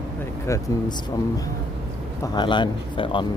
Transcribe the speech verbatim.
Curtains from the Highline, they're on